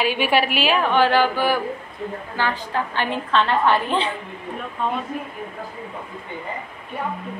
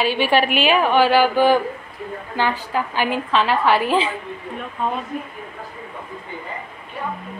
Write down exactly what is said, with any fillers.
तैयारी भी कर ली है और अब नाश्ता आई मीन खाना खा रही है। लो खाओ भी।